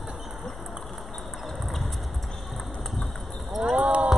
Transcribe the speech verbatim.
오.